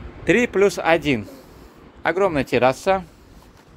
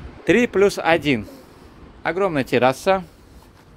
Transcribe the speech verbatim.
три плюс один. Огромная терраса.